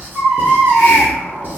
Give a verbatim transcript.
(no speech)